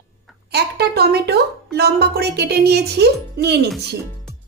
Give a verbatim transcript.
একটা টমেটো লম্বা করে কেটে নিয়েছি, নিয়ে নিচ্ছি।